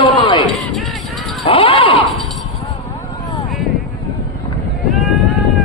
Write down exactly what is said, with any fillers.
Bye.